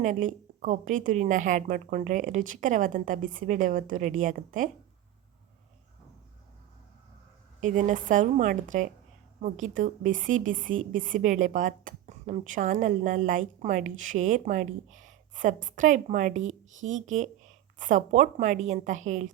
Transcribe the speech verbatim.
ನಲ್ಲಿ ಕೊಬ್ಬರಿ ತುರಿನ ಆ್ಯಡ್ ಮಾಡಿಕೊಂಡ್ರೆ ರುಚಿಕರವಾದಂಥ ಬಿಸಿಬೇಳೆಬಾತು ರೆಡಿಯಾಗುತ್ತೆ. ಇದನ್ನು ಸರ್ವ್ ಮಾಡಿದ್ರೆ ಮುಗಿದು. ಬಿಸಿ ಬಿಸಿ ಬಿಸಿಬೇಳೆಬಾತ್. ನಮ್ಮ ಚಾನಲ್ನ ಲೈಕ್ ಮಾಡಿ, ಶೇರ್ ಮಾಡಿ, ಸಬ್ಸ್ಕ್ರೈಬ್ ಮಾಡಿ, ಹೀಗೆ ಸಪೋರ್ಟ್ ಮಾಡಿ ಅಂತ ಹೇಳಿ